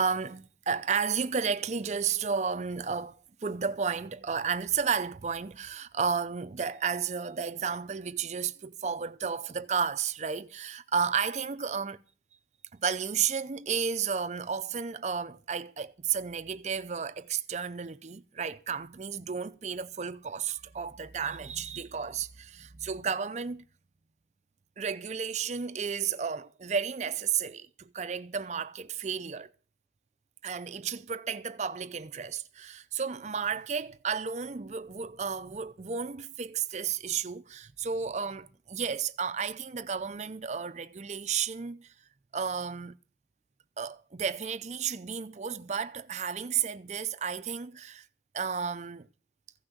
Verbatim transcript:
Um, uh, as you correctly just um, uh, put the point, uh, and it's a valid point, um, that as uh, the example which you just put forward the, for the cars, right? Uh, I think um, pollution is um, often um, I, I, it's a negative uh, externality, right? Companies don't pay the full cost of the damage they cause. So government regulation is um, very necessary to correct the market failure, and it should protect the public interest. So market alone w- w- uh, w- won't fix this issue. So um, yes, uh, I think the government uh, regulation um, uh, definitely should be imposed. But having said this, I think um,